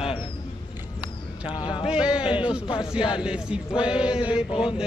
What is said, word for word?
Chapelos parciales si puede poner.